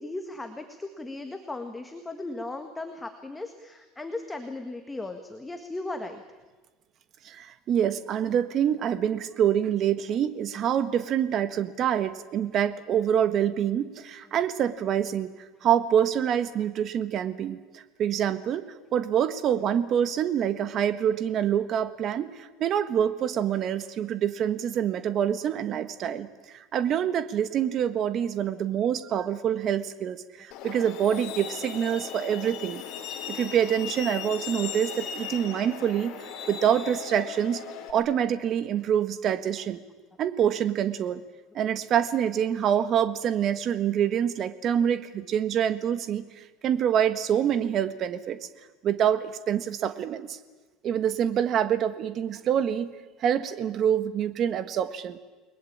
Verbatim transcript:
these habits to create the foundation for the long term happiness and the stability also. Yes, you are right. Yes, another thing I've been exploring lately is how different types of diets impact overall well being, and it's surprising how personalized nutrition can be. For example, what works for one person, like a high protein or low carb plan, may not work for someone else due to differences in metabolism and lifestyle. I've learned that listening to your body is one of the most powerful health skills because the body gives signals for everything. If you pay attention, I've also noticed that eating mindfully without distractions automatically improves digestion and portion control. And it's fascinating how herbs and natural ingredients like turmeric, ginger, and tulsi can provide so many health benefits without expensive supplements. Even the simple habit of eating slowly helps improve nutrient absorption.